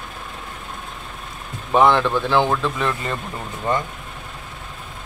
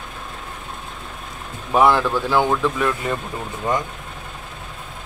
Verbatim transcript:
Bonnet பார்த்தீங்கன்னா wood பிளேட்லேயே போட்டு கொடுத்துருக்கோம்.